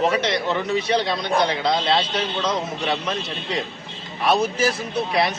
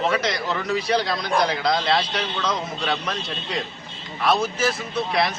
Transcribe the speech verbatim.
ఒకటే రెండు విషయాలు గమనించాలి. ఇక్కడ లాస్ట్ టైం కూడా ఒక ముగ్గురు అమ్మాయిలు చనిపోయారు. ఆ ఉద్దేశంతో క్యాన్సర్